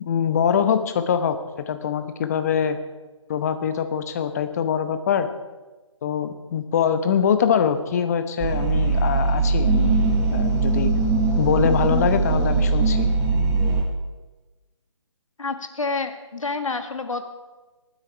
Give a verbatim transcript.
উম বড় হোক, ছোট হোক, সেটা তোমাকে কিভাবে প্রভাবিত করছে ওটাই তো বড় ব্যাপার। তো বল, তুমি বলতে পারো কি হয়েছে? আমি আ- আছি। আহ, যদি বলে ভালো লাগে তাহলে আমি শুনছি। আজকে জানি না আসলে